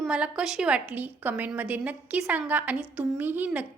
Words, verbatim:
तुम्हाला कशी वाटली कमेंटमध्ये नक्की सांगा आणि तुम्हीही नक्की